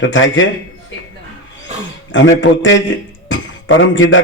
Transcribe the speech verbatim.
તો થાય છે. અમે પોતે જ પરમ ચિંતા